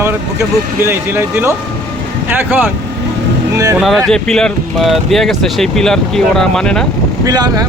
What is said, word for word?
আমার বুকে বুক মিলাই সিলাই দিল। এখন ওনারা যে পিলার দিয়ে গেছে সেই পিলার কি ওরা মানে না? পিলার